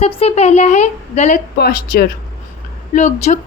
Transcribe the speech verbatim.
सबसे पहला है गलत पोस्चर। लोग झुक